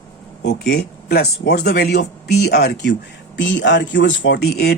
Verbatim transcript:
Okay, plus what's the value of P R Q? P R Q is forty-eight